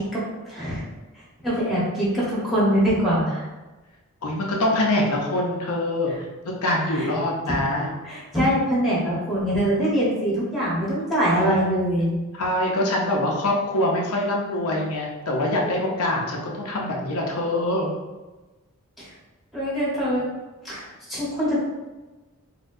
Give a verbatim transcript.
กับ เธอไปแอบกิ๊กกับทุกคนเลยดีกว่า โอ๊ยมันก็ต้องแผนกละคนเธอเพื่อการอยู่รอดนะใช่แผนกละคนไงเธอได้เรียนฟรีทุกอย่างไม่ต้องจ่ายอะไรเลยใช่ก็ฉันแบบว่าครอบครัวไม่ค่อยร่ำรวยไงแต่ว่าอยากได้โอกาสฉันก็ต้องทำแบบนี้แหละเธอเออเธอฉันควรจะ